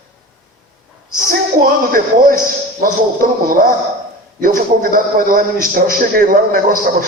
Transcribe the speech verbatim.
Cinco anos depois, nós voltamos lá, e eu fui convidado para ir lá ministrar. Eu cheguei lá, o negócio estava